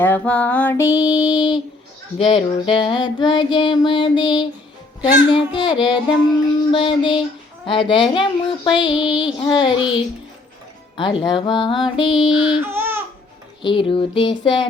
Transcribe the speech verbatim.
వాడే గరుడధ్వజమదే కనకరదంబదే అదరముపై హరి అలవాడే ఇరుదిశ